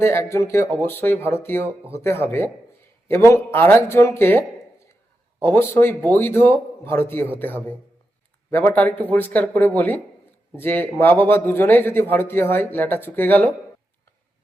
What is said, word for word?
একজনকে অবশ্যই ভারতীয় হতে হবে এবং আর একজনকে অবশ্যই বৈধ ভারতীয় হতে হবে। ব্যাপারটা আরেকটু পরিষ্কার করে বলি যে মা বাবা দুজনেই যদি ভারতীয় হয় লেটা চুকে গেল,